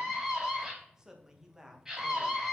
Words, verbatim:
Suddenly he laughed.